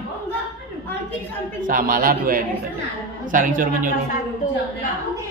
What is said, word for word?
Samalah dua ini saja. Saling suruh menyuruh.